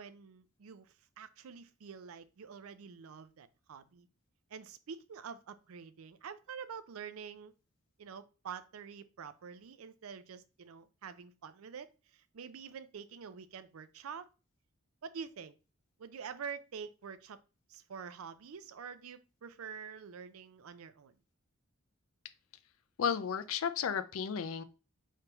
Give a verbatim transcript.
when you f- actually feel like you already love that hobby. And speaking of upgrading, I've thought about learning, you know, pottery properly instead of just, you know, having fun with it. Maybe even taking a weekend workshop. What do you think? Would you ever take workshops for hobbies or do you prefer learning on your own? Well, workshops are appealing,